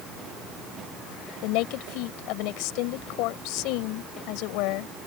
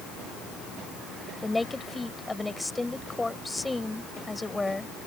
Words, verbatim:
The naked feet of an extended corpse seem, as it were,